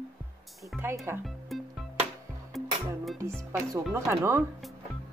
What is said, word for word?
พริกไทยค่ะแล้วหนูดิผสมเนาะค่ะเนาะ